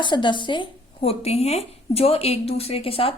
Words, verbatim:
सदस्य होते हैं जो एक दूसरे के साथ